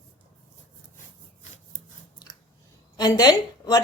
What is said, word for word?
And then what